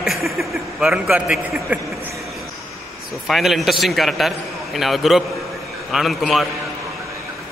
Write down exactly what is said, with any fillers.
Varun Karthik. So final interesting character in our group, Anand Kumar.